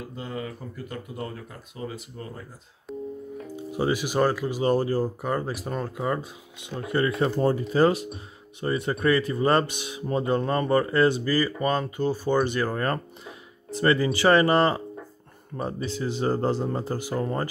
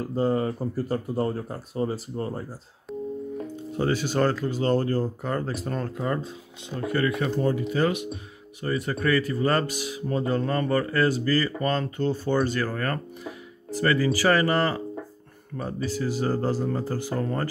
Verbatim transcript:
the computer to the audio card. So let's go like that. So this is how it looks, the audio card, external card. So here you have more details. So it's a Creative Labs, model number S B one two four zero, yeah. It's made in China, but this is uh, doesn't matter so much.